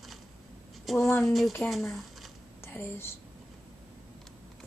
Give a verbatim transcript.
We'll want a new camera, that is.